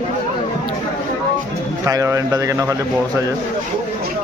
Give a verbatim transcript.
Tiger অরেঞ্জটা দেখে নাও খালি বড় সাইজের।